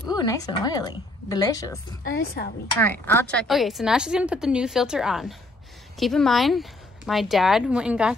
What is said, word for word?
Ooh, nice and oily. Delicious. I'm sorry. All right, I'll check it. Okay, so now she's going to put the new filter on. Keep in mind, my dad went and got